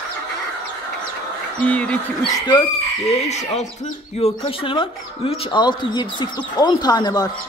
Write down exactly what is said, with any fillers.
bir, iki, üç, dört, beş, altı, yok kaç tane var? üç, altı, yedi, sekiz, dokuz, on tane var.